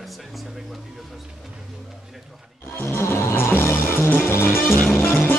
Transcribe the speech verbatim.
presenza dei quartieri di transito.